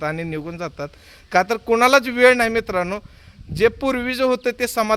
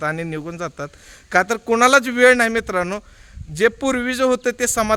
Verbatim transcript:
आणि निघून जातात. का तर कोणालाच वेळ नाही मित्रांनो. जे पूर्वी जे होतं ते समाज